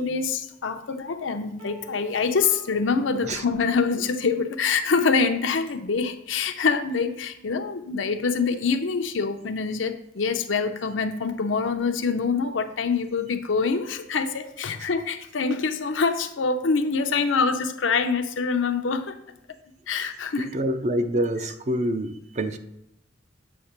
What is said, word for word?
Days after that, and like I, I just remember the time when I was just able to for the entire day. Like, you know, like it was in the evening she opened and said, "Yes, welcome, and from tomorrow onwards you know now what time you will be going." I said, "Thank you so much for opening." Yes, I know, I was just crying, I still remember. It was like the school punishment.